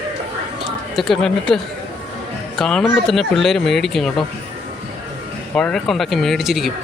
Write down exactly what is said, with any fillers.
ഇതൊക്കെ കണ്ടിട്ട് കാണുമ്പോൾ തന്നെ പിള്ളേർ മേടിക്കും കേട്ടോ, വഴക്കുണ്ടാക്കി മേടിച്ചിരിക്കും.